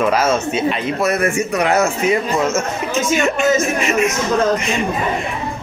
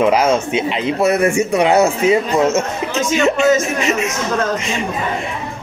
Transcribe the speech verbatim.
Dorados, ahí puedes decir dorados tiempos. Pues sí, yo puedo decir dorados tiempos.